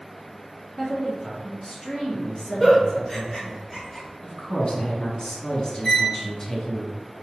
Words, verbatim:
Beverly felt extremely silly in such a matter. Of course, I had not the slightest intention of taking